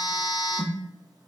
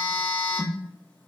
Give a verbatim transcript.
(no speech)